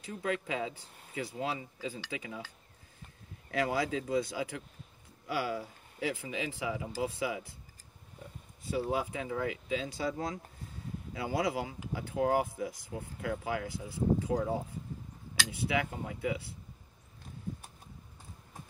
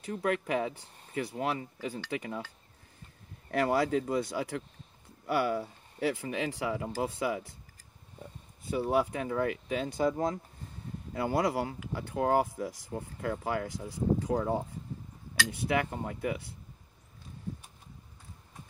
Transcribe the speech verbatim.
two brake pads because one isn't thick enough. And what I did was I took uh, it from the inside on both sides. So the left and the right, the inside one. And on one of them, I tore off this with a pair of pliers. I just tore it off. And you stack them like this.